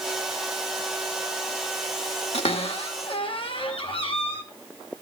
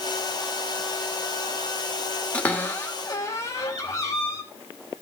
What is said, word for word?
(no speech)